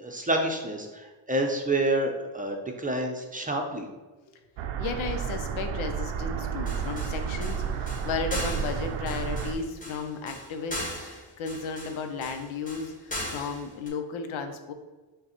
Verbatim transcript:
uh, sluggishness elsewhere uh, declines sharply. Yet I suspect resistance too from sections worried about budget priorities, from activists concerned about land use, from local transport.